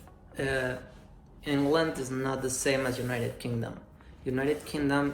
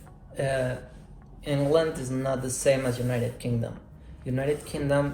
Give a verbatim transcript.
uh, England is not the same as United Kingdom. United Kingdom